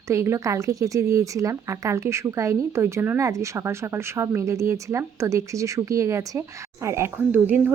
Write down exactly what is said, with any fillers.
তো এগুলো কালকে কেচে দিয়েছিলাম আর কালকে শুকায়নি, তো ওই জন্য না আজকে সকাল সকাল সব মেলে দিয়েছিলাম। তো দেখছি যে শুকিয়ে গেছে। আর এখন দুদিন ধরে